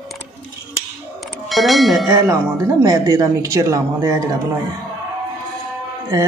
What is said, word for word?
मैं ए लावांगे ना मैदे का मिक्सचर लावांगे आ जिहड़ा बनाया